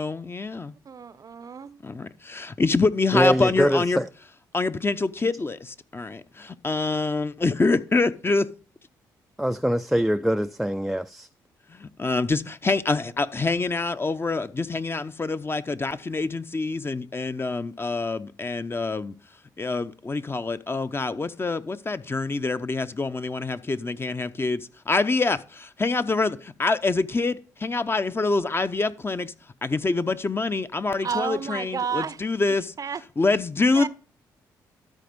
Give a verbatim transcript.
Oh, yeah. Uh-uh. All right. You should put me high yeah, up on your on your say. on your potential kid list. All right. Um. I was going to say you're good at saying yes. Um, just hang, uh, uh, hanging out over, uh, just hanging out in front of like adoption agencies and and um uh and um uh, what do you call it? Oh God, what's the what's that journey that everybody has to go on when they want to have kids and they can't have kids? I V F. Hang out the I, as a kid, hang out by in front of those I V F clinics. I can save a bunch of money. I'm already toilet oh trained. God. Let's do this. Let's do.